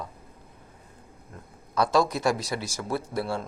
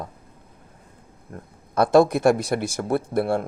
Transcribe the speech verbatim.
atau kita bisa disebut dengan